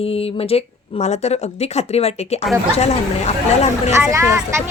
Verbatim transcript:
म्हणजे मला तर अगदी खात्री वाटते की आमच्या लहानपणी आपल्या लहानपणी असा खेळ असतो